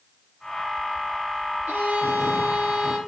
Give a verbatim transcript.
(no speech)